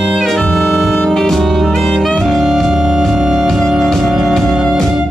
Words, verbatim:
(no speech)